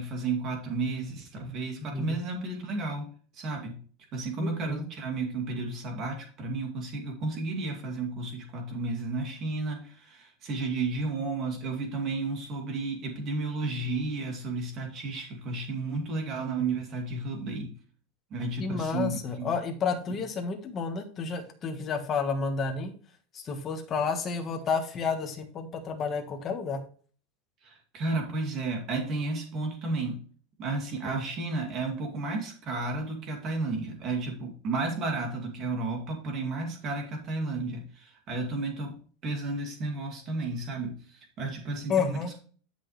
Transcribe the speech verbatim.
fazer em quatro meses, talvez. Quatro meses é um período legal, sabe? Tipo assim, como eu quero Uhum. tirar meio que um período sabático para mim, eu consigo, eu conseguiria fazer um curso de quatro meses na China, seja de idiomas. Eu vi também um sobre epidemiologia, sobre estatística, que eu achei muito legal na Universidade de Hubei. É Que tipo assim, massa. Ó, e pra tu ia ser muito bom, né? Tu, já, tu que já fala mandarim, se tu fosse pra lá, você ia voltar afiado assim, pronto pra trabalhar em qualquer lugar. cara, pois é, aí tem esse ponto também. Mas assim, a China é um pouco mais cara do que a Tailândia. É tipo, mais barata do que a Europa, porém mais cara que a Tailândia. Aí eu também tô pesando esse negócio também, sabe? Mas tipo assim, tem muitas, Aham.